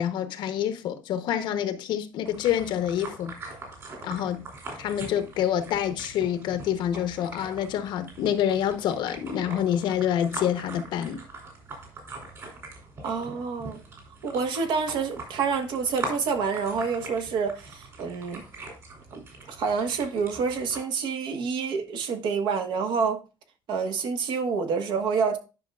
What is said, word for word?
然后穿衣服，就换上那个 T 那个志愿者的衣服，然后他们就给我带去一个地方，就说啊，那正好那个人要走了，然后你现在就来接他的班。哦，我是当时他让注册，注册完，然后又说是，嗯，好像是比如说是星期一是 day one，然后嗯星期五的时候要